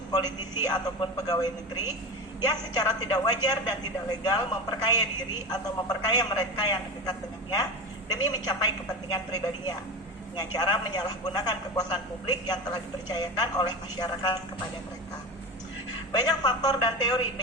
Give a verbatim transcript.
politisi ataupun pegawai negeri yang secara tidak wajar dan tidak legal memperkaya diri atau memperkaya mereka yang dekat dengannya demi mencapai kepentingan pribadinya dengan cara menyalahgunakan kekuasaan publik yang telah dipercayakan oleh masyarakat kepada mereka. Banyak faktor dan teori